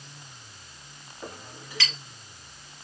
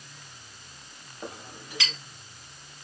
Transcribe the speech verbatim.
(no speech)